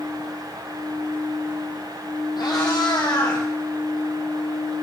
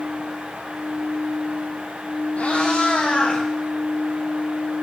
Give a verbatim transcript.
(no speech)